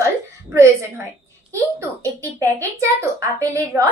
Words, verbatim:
জল প্রয়োজন হয়। কিন্তু একটি প্যাকেটজাত আপেলের রস